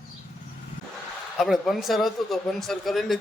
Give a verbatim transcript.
આપણે પંચર હતું તો પંચર કરી લીધું.